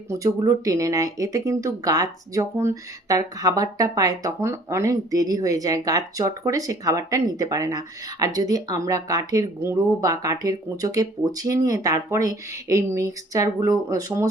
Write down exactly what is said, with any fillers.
কুঁচোগুলো টেনে নেয়। এতে কিন্তু গাছ যখন তার খাবারটা পায় তখন অনেক দেরি হয়ে যায়, গাছ চট করে সে খাবারটা নিতে পারে না। আর যদি আমরা কাঠের গুঁড়ো বা কাঠের কুঁচোকে পচিয়ে নিয়ে তারপরে এই মিক্সচারগুলো সমস্ত